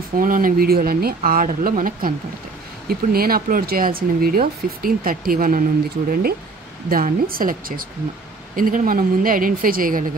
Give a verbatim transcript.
ఫోన్లో ఉన్న వీడియోలన్నీ ఆర్డర్లో మనకు కనపడతాయి. ఇప్పుడు నేను అప్లోడ్ చేయాల్సిన వీడియో ఫిఫ్టీన్ థర్టీ వన్ అని ఉంది చూడండి, దాన్ని సెలెక్ట్ చేసుకున్నాం. ఎందుకంటే మనం ముందే ఐడెంటిఫై చేయగలిగాం.